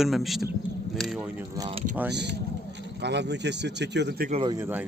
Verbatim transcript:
Görmemiştim. Neyi oynuyordu abi? Aynen. Kanadını kesiyor, çekiyordun, tekrar oynuyordu aynı.